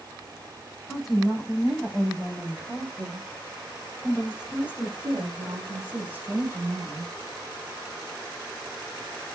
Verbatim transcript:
Oh, thì lo remember overwhelming coffee, and I scarcely feel that I can see it straight now.